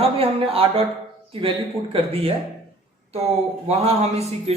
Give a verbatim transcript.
यहाँ भी हमने आर डॉट की वैल्यू पुट कर दी है, तो वहाँ हम इस इक्वेशन